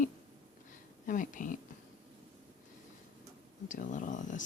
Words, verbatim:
I might paint. I'll do a little of this